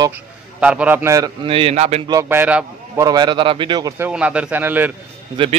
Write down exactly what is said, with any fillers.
তারপর আপনার নাবিন ব্লগ ভাইরা বড় ভাইরা যারা ভিডিও করছে ওনাদের চ্যানেলের যে